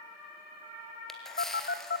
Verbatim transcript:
(no speech)